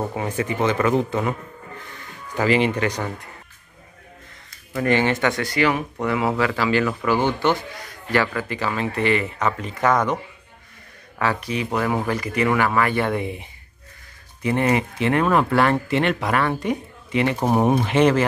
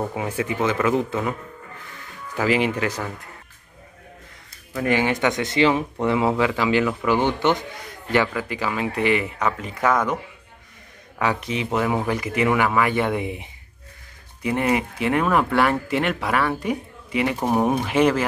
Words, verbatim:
con este tipo de producto, ¿no? Está bien interesante. Bueno, y en esta sesión podemos ver también los productos ya prácticamente aplicados. Aquí podemos ver que tiene una malla de... Tiene, tiene una plancha, tiene el parante, tiene como un G B